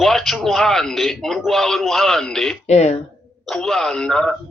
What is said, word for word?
wacu ruhande mu rwawe ruhande kubana